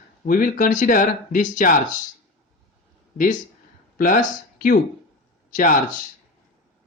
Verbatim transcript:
we will consider this charge, this plus Q charge.